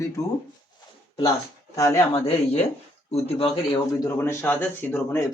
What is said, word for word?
two plus, তাহলে আমাদের এই যে উদ্দীপকের এ ও বি দ্রবণের সাহায্যে সি দ্রবণের